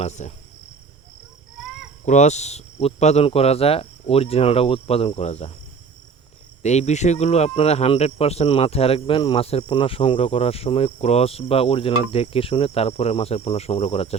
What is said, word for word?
আছে ক্রস উৎপাদন করা যায়, অরিজিনালটাও উৎপাদন করা যায়। তো এই বিষয়গুলো আপনারা হান্ড্রেড পারসেন্ট মাথায় রাখবেন। মাছের পোনা সংগ্রহ করার সময় ক্রস বা অরিজিনাল দেখে শুনে তারপরে মাছের পোনা সংগ্রহ করার চেষ্টা